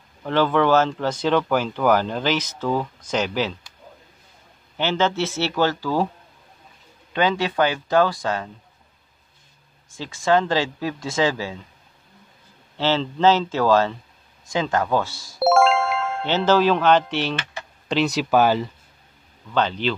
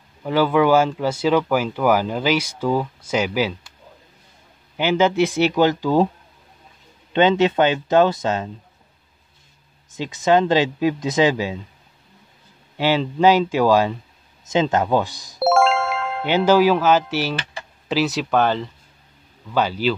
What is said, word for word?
all over one plus zero point one raised to seven. And that is equal to twenty-five thousand six hundred fifty-seven and ninety-one centavos. Yan daw yung ating principal value.